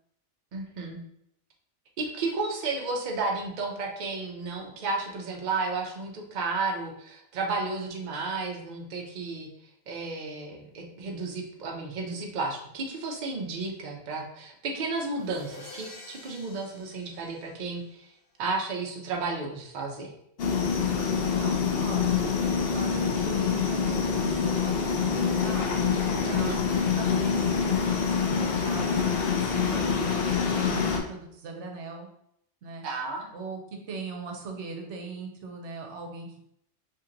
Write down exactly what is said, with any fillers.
Uhum. E que conselho você daria então para quem não que acha, por exemplo: "Ah, eu acho muito caro, trabalhoso demais, não ter que, eh eh, reduzir a mim, reduzir plástico". O que que você indica para pequenas mudanças? Que tipo de mudança você indicaria para quem acha isso trabalhoso fazer? Produtos a granel, né, Tá. ou que tenha um açougueiro dentro, né, alguém que